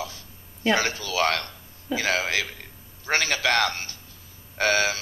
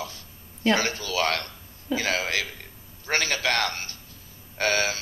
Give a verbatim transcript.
off yeah. for a little while. Yeah. You know, it, running a band, um,